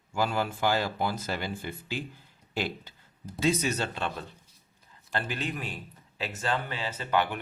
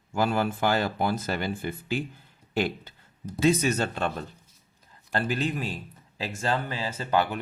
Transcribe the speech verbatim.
one hundred fifteen upon seven hundred fifty-eight. This is a trouble. And believe me, exam में ऐसे पागल